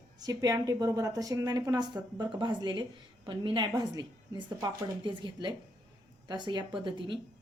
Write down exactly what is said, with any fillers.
शेपी आमटी बरोबर आता शेंगदाणे पण असतात बरं का भाजलेले, पण मी नाही भाजले, नुसतं पापड आणि तेच घेतलंय. तसं या पद्धतीने